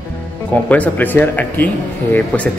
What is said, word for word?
Como puedes apreciar aquí, eh, pues se